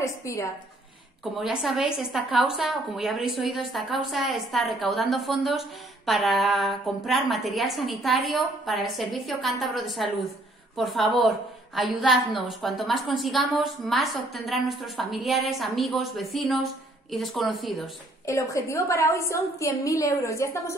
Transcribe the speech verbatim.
Respira. Como ya sabéis, esta causa, o como ya habréis oído, esta causa está recaudando fondos para comprar material sanitario para el Servicio Cántabro de Salud. Por favor, ayudadnos. Cuanto más consigamos, más obtendrán nuestros familiares, amigos, vecinos y desconocidos. El objetivo para hoy son cien mil euros. Ya estamos